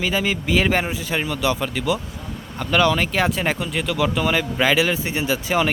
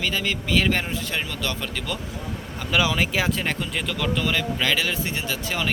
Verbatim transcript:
আমি দামি বিয়ের বেনারসি শাড়ির মধ্যে অফার দিব। আপনারা অনেকে আছেন এখন যেহেতু বর্তমানে ব্রাইডালের সিজন যাচ্ছে, অনেক